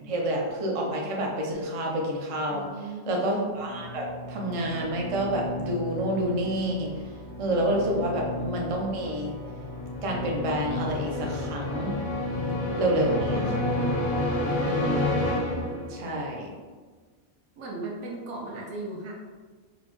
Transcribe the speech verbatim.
เทปเลยอะคือออกไปแค่แบบไปซื้อข้าวไปกินข้าวแล้วก็บ้านแบบทำงานไม่ก็แบบดูโน่นดูนี่เออเราก็รู้สึกว่าแบบมันต้องมีการเปลี่ยนแปลงอะไรอีกสักครั้งเร็วๆนี้ค่ะใช่เหมือนมันเป็นเกาะมันอาจจะอยู่ห่าง